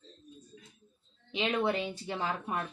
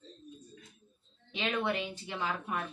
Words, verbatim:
ಏಳೂವರೆ ಇಂಚಿಗೆ ಮಾರ್ಕ್ ಮಾಡಿ